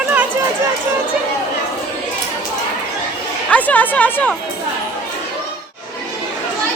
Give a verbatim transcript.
আছে আছে আছে আছে আসো আসো আসো